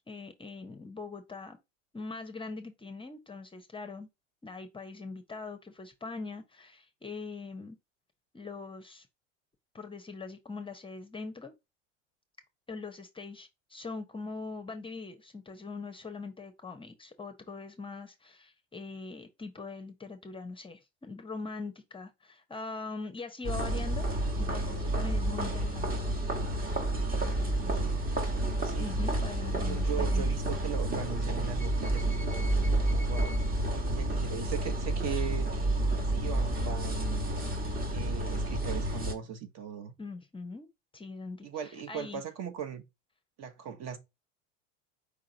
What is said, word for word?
eh, en Bogotá más grande que tiene. Entonces, claro, hay país invitado que fue España. em, los, por decirlo así, como las sedes dentro, eh, los stage son como van divididos. Entonces, uno es solamente de cómics, otro es más eh, tipo de literatura, no sé, romántica. Am, y así va variando. Entonces, eso también es muy interesante. Sí, sí, Yo, yo he visto que lo, lo anuncian en las noticias y yo como, wow, qué chévere. Sé que, sé que sí van, van eh, escritores famosos y todo. ujú, sí, Santi. Igual, igual Ahí, pasa como con la, com- las